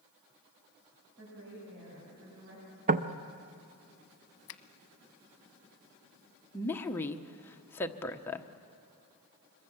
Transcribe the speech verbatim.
"Mary," said Bertha.